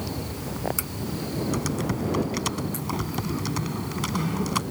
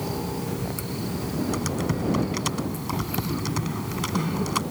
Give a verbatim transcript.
(no speech)